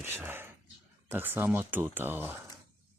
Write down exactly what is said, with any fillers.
Так само тут. О.